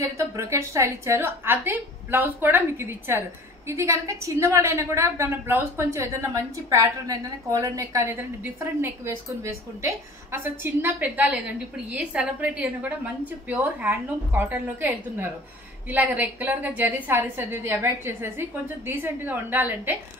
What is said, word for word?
చేతితో brocade style ఇచ్చారు. అదే బ్లౌజ్ కూడా మీకు ఇది ఇచ్చారు. ఇది కనుక చిన్నవాళ్ళైనా కూడా మన బ్లౌజ్ కొంచెం ఏదైనా మంచి ప్యాటర్న్ ఏదైనా కాలర్ నెక్ కానీ ఏదైనా డిఫరెంట్ నెక్ వేసుకుని వేసుకుంటే అసలు చిన్న పెద్ద లేదండి. ఇప్పుడు ఏ సెలబ్రిటీ అయినా కూడా మంచి ప్యూర్ హ్యాండ్లూమ్ కాటన్ లోకే వెళ్తున్నారు. ఇలాగ రెగ్యులర్ గా జరీ సారీస్ అనేది అవాయిడ్ చేసేసి కొంచెం డీసెంట్ గా ఉండాలంటే